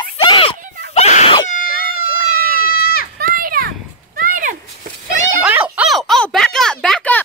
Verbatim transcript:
Sit! Fight! Fight him! Fight him! Oh, oh, oh, back up, back up.